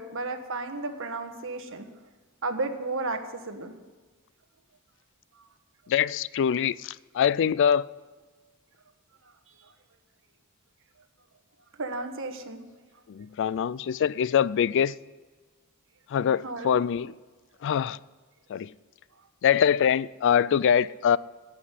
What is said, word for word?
but I find the pronunciation a bit more accessible. That's truly, I think, uh, Pronunciation. pronunciation is the biggest hugger for me. Sorry. That a trend uh, to get. Uh,